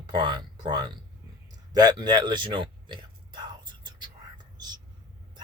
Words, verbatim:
Prime, Prime. That, that lets you know they have thousands of drivers.